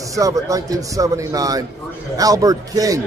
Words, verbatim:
nineteen seventy-nine, Albert King.